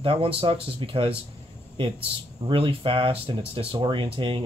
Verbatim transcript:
that one sucks is because it's really fast and it's disorienting.